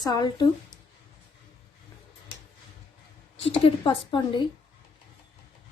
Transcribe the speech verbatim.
Salt, చిటికెడు పసుపు అండి.